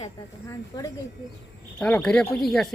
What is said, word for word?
ચાલો ઘરે પૂજી ગયા.